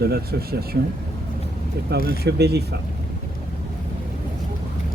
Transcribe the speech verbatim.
de l'association et par M. Bellifat.